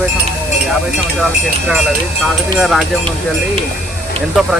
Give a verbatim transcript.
యాభై సంవత్సరాల చరిత్ర గలది. కాకతీయ రాజ్యం నుంచి వెళ్ళి ఎంతో